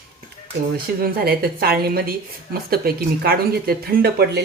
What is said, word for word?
शिजून झाले तर चाळणीमध्ये मस्तपैकी मी काढून घेतले, थंड पडले